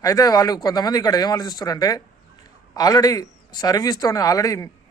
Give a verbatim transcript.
అయితే వాళ్ళు కొంతమంది ఇక్కడ ఏం ఆలోచిస్తారంటే ఆల్రెడీ సర్వీస్తో ఆల్రెడీ